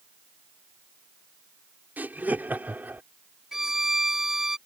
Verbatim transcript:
(no speech)